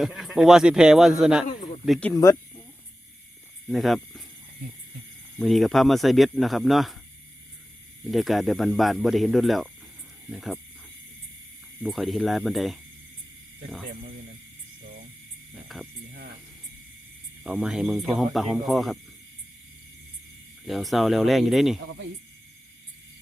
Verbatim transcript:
บ่ว่าสิแพ้ว่าชนะได้กินเบิดนะครับมื้อนี้ก็พามาใส่เบ็ดนะครับเนาะบรรยากาศแบบบานๆบ่ได้เห็นโดนแล้วนะครับบ่ค่อยได้เห็นหลายปานใดนะครับเอามาให้มึงพอหอมปากหอมคอครับแล้วเศร้าแล้วแรงอยู่ได้นี่